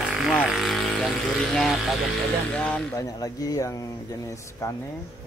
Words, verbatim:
semua yang durinya tajam-tajam dan banyak lagi yang jenis kane.